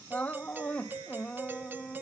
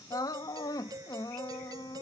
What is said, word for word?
Oh, oh.